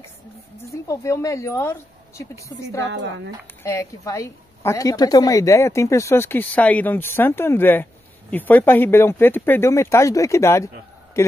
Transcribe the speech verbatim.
desenvolver o melhor tipo de substrato lá, né? É, que vai... Aqui, né, para ter uma ideia, tem pessoas que saíram de Santo André e foi para Ribeirão Preto e perdeu metade do equidade.